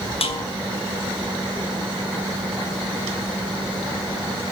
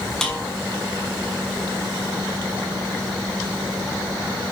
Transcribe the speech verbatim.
(no speech)